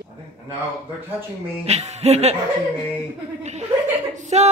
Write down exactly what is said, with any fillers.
I think, no, they're touching me. They're touching me. So